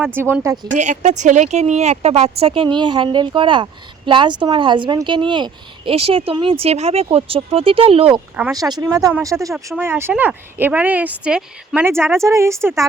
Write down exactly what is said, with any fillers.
আমার জীবনটা কি, যে একটা ছেলেকে নিয়ে একটা বাচ্চাকে নিয়ে হ্যান্ডেল করা, প্লাস তোমার হাজব্যান্ডকে নিয়ে এসে তুমি যেভাবে করছো, প্রতিটা লোক, আমার শাশুড়ি মা তো আমার সাথে সবসময় আসে না, এবারে এসছে, মানে যারা যারা এসছে তারা